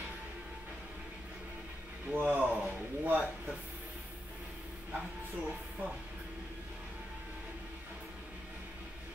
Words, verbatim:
Whoa, what the f- actual fuck?